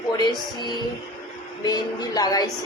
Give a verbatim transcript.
করেছি, মেহেন্দি লাগাইছি।